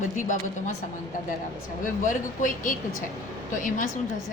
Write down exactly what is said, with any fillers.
બધી બાબતોમાં સમાનતા ધરાવે છે. હવે વર્ગ કોઈ એક છે તો એમાં શું થશે?